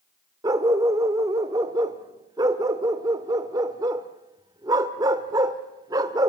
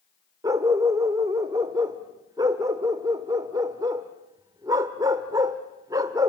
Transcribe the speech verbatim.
(no speech)